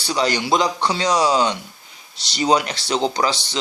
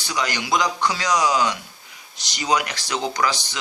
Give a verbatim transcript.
x가 영보다 크면 씨 원 엑스 오 플러스